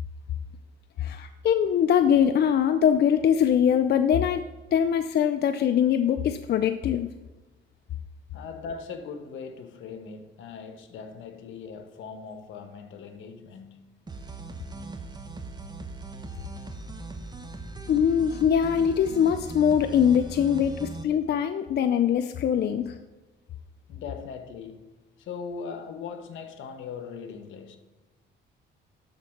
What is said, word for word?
In the guilt, ah, the guilt is real, but then I tell myself that reading a book is productive. Uh, that's a good way to frame it. Uh, it's definitely a form of uh, mental engagement. Mm, yeah, and it is much more enriching way to spend time than endless scrolling. Definitely. So, uh, what's next on your reading list?